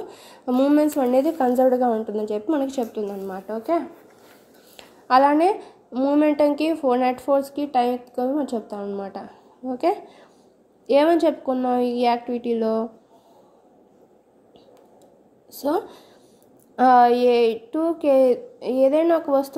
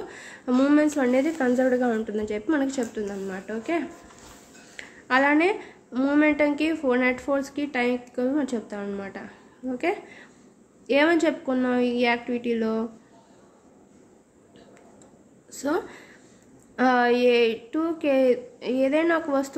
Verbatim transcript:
Moments అనేది కన్సర్వ్డ్గా ఉంటుందని చెప్పి మనకు చెప్తుంది అనమాట. ఓకే, అలానే మూమెంటంకి ఫోర్ నెట్ ఫోర్స్కి టైంకి మనం చెప్తాం అనమాట. ఓకే, ఏమని చెప్పుకున్నాం ఈ యాక్టివిటీలో? సో ఏ టూ కే ఏదైనా ఒక వస్తువు